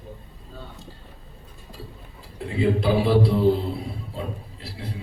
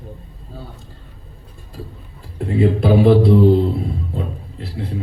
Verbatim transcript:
ಪರಂಬದ್ದು ಎಷ್ಟನೇ